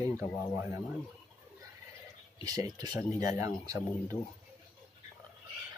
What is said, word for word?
Yung kawawa naman. Isa ito sa nilalang sa mundo.